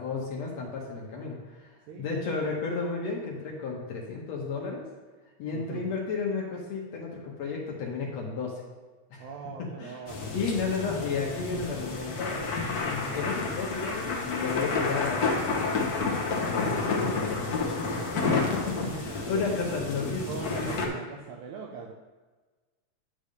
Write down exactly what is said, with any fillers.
o sin estamparse en el camino. ¿Sí? De hecho, recuerdo muy bien que entré con trescientos dólares y entre invertir en una cosita, en otro proyecto, terminé con doce. Oh, no. Y no, no, no, y aquí viene la una cosa, lo mismo. Una cosa de loca.